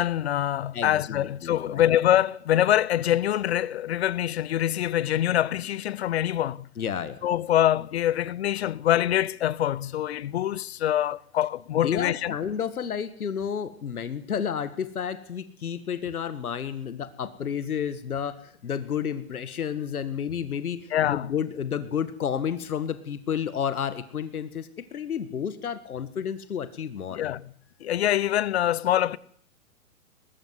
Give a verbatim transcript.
uh, as well. So Exactly. whenever whenever a genuine re- recognition, you receive a genuine appreciation from anyone. Yeah, yeah. So for a recognition validates effort. So it boosts uh, co- They are motivation. kind of a like, you know, mental artifacts. We keep it in our mind, the appraises, the the good impressions, and maybe maybe the Yeah, good the good comments from the people or our acquaintances. It really boosts our confidence to achieve more, I yeah, think. yeah. Even uh, small